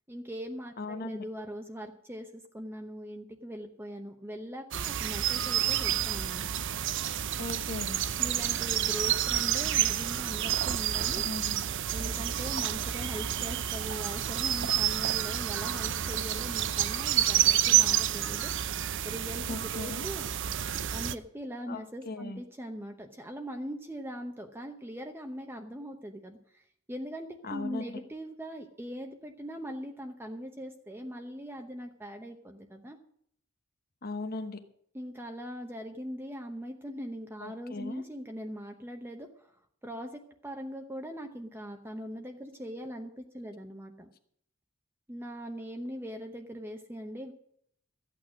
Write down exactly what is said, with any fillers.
ఇంకేం మాట్లాడలేదు. అవునండి. ఆ రోజు వర్క్ చేసేసుకున్నాను. ఇంటికి వెళ్ళిపోయాను. వెళ్ళాక ఒక మెసేజ్ అయితే పెట్టా అండి. ఓకే. మీలాంటి గ్రేట్ ఫ్రెండే నిజంగా అందరికీ ఉండాలి. హ్మ్. ఎందుకంటే మంచిగా హెల్ప్ చేస్తావు. అవసరమైన సమయాల్లో ఎలా హెల్ప్ చేయాలో నీకన్నా ఇంకెవరికీ బాగా తెలీదు. రియల్‌గా ఓకే. గ్రేట్ అని చెప్పి ఇలా మెసేజ్ ఓకే. పంపించా అనమాట. చాలా మంచి దాంతో. కానీ క్లియర్‌గా అమ్మాయికి అర్థమవుతది కదా! ఎందుకంటే ఇక్కడ నేను అవునండి. నెగెటివ్‌గా ఏది పెట్టినా మళ్ళీ తను కన్వే చేస్తే మళ్ళీ అది నాకు బ్యాడ్ అయిపోద్ది కదా! అవునండి. ఇంకా అలా జరిగింది. ఆ అమ్మాయితో నేనింక ఆ ఓకే. రోజు నుంచి ఇంక నేను మాట్లాడలేదు. ప్రాజెక్ట్ పరంగా కూడా నాకింకా తనున్న దగ్గర చేయాలనిపించలేదనమాట. నా నేమ్‌ని వేరే దగ్గర వేసేయండి.